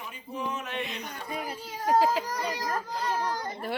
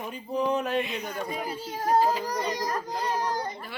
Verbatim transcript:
Haribol